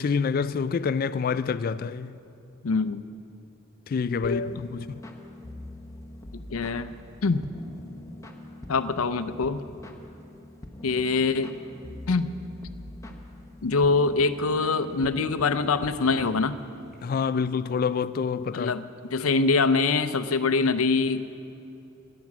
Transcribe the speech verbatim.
श्रीनगर से होके कन्याकुमारी तक जाता है। हम्म। ठीक है भाई, तुम पूछो। ठीक है, आप बताओ मेरे को कि जो एक नदियों के बारे में तो आपने सुना ही होगा ना। हाँ बिल्कुल, थोड़ा बहुत तो पता है। मतलब जैसे इंडिया में सबसे बड़ी नदी